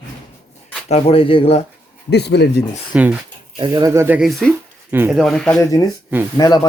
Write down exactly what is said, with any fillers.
তারপরে এই যে এগুলা ডিসপ্লের জিনিস, এগুলা দেখাইছি, এটা অনেক কাজের জিনিস, মেলা